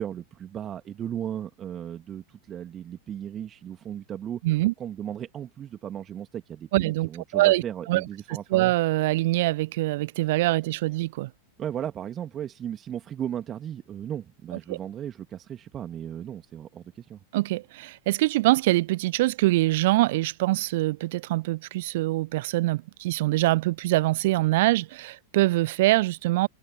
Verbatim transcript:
le plus bas et de loin, heu, de toutes la les les pays riches, il est au fond du tableau. Mmh mh. Pourquoi on me demanderait en plus de pas manger mon steak? Il y a des Ouais, pays qui donc ont pour autre chose toi, à il faire faut quand et même des que efforts ça à faire soit, avant. heu, aligné avec, heu, avec tes valeurs et tes choix de vie, quoi. Ouais, voilà, par exemple, ouais, si m si mon frigo m'interdit, heu, non, bah, je le OK. vendrai, je le casserai, je sais pas, mais heu, non, c'est hors hors de question. OK. Est-ce que tu penses qu'il y a des petites choses que les gens et je pense, heu, peut-être un peu plus, heu, aux personnes qui sont déjà un peu plus avancées en âge, peuvent faire justement